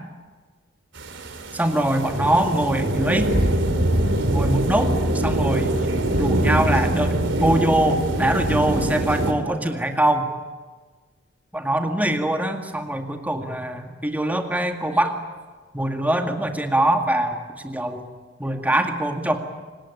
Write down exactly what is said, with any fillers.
Xong rồi bọn nó ngồi ở dưới, ngồi một lúc, xong rồi rủ nhau là đợi cô vô, đá rồi vô xem coi cô có chửi hay không. Bọn nó đúng lì luôn á. Xong rồi cuối cùng là khi vô lớp cái cô bắt một đứa đứng ở trên đó và xì dầu mười cái thì cô cũng chụp.